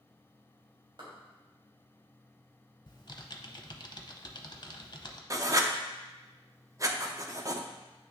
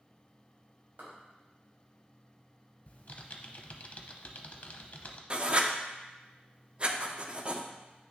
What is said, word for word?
(no speech)